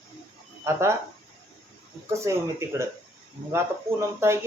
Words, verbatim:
आता कसं येऊ मी तिकडं? मग आता पूनम ताई